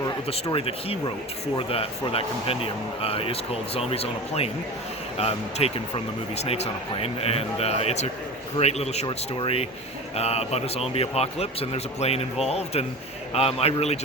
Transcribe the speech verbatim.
The story that he wrote for that for that compendium uh, is called Zombies on a Plane, um, taken from the movie Snakes on a Plane, and uh, it's a great little short story uh, about a zombie apocalypse, and there's a plane involved, and um, I really just